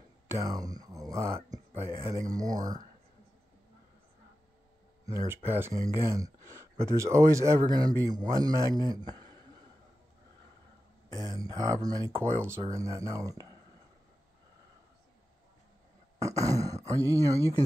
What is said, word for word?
down a lot by adding more. And there's passing again. But there's always ever going to be one magnet and however many coils are in that node. Or, you know, you can